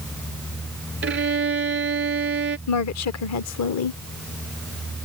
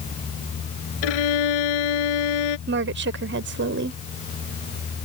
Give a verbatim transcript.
Margaret shook her head slowly.